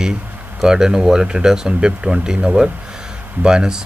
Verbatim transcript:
Cardano wallet traders on B I P twenty in our Binance